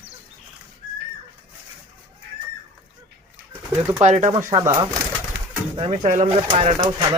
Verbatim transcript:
যেহেতু পায়রাটা আমার সাদা, আমি চাইলাম যে পায়রাটাও সাদা